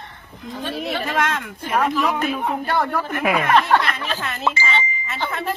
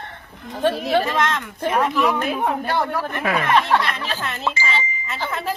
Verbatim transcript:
นี่คือว่าเอายกดูคงเจ้ายกนี่ค่ะนี่ค่ะนี่ค่ะนี่ค่ะอันท่าน